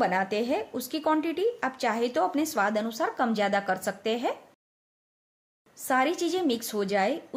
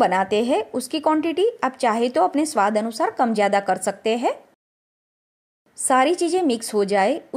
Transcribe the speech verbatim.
बनाते हैं उसकी क्वांटिटी आप चाहे तो अपने स्वाद अनुसार कम ज्यादा कर सकते हैं। सारी चीजें मिक्स हो जाए